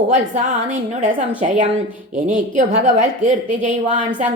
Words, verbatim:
വത്സാ നിന്നുടെ സംശയം എനിക്കു ഭഗവത് കീർത്തി ചെയ്യുവാൻ